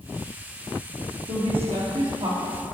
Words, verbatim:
So we start this part.